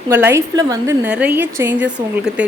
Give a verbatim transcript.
உங்கள் லைஃப்பில் வந்து நிறைய சேஞ்சஸ் உங்களுக்கு தெரியும்.